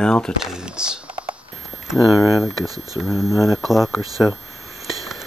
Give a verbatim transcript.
altitudes. Alright, I guess it's around nine o'clock or so.